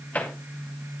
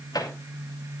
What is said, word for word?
(no speech)